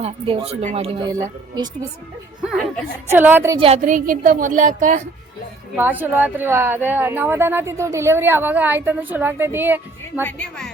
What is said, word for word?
ದೇವ್ರ ಚಲೋ ಮಾಡ್ಲಿ ಎಲ್ಲ ಎಷ್ಟು ಬಿಸಿ ಚಲೋ ಆತ್ರಿ ಜಾತ್ರೆಗಿಂತ ಮೊದ್ಲ ಅಕ್ಕ ಭಾಳ ಚಲೋ ಆತ್ರಿ ಅದ ನಾವ್ ಅದ ಅನ್ನತ್ತಿದ್ದು ಡೆಲಿವರಿ ಅವಾಗ ಆಯ್ತಂದ್ರೆ ಚಲೋ ಆಗ್ತೈತಿ ಮತ್ತೆ